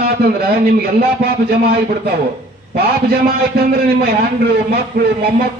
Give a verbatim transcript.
ಆತಂದ್ರ ನಿಮ್ಗೆಲ್ಲಾ ಪಾಪ ಜಮಾ ಆಗಿಬಿಡ್ತಾವ. ಪಾಪ ಜಮಾ ಆಯ್ತಂದ್ರೆ ನಿಮ್ಮ ಹೆಂಡ್ರು, ಮಕ್ಕಳು, ಮೊಮ್ಮಕ್ಕಳು